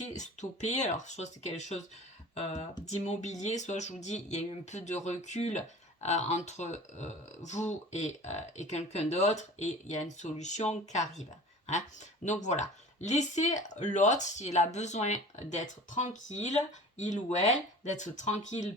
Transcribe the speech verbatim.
stoppé. Alors soit c'est quelque chose euh, d'immobilier, soit je vous dis il y a eu un peu de recul euh, entre euh, vous et, euh, et quelqu'un d'autre et il y a une solution qui arrive. Hein. Donc voilà, laissez l'autre s'il a besoin d'être tranquille, il ou elle, d'être tranquille